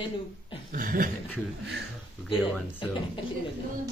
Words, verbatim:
Okay, one, so